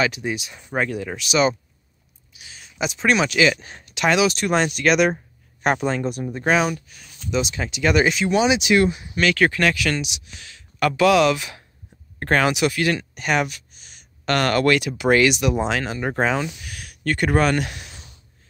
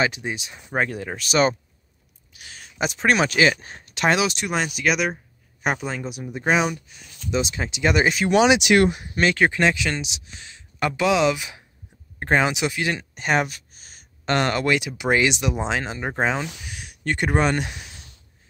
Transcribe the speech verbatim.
to these regulators. So that's pretty much it. Tie those two lines together. Copper line goes into the ground. Those connect together. If you wanted to make your connections above the ground, so if you didn't have uh, a way to braze the line underground, you could run